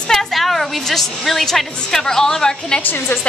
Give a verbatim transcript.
This past hour, we've just really tried to discover all of our connections as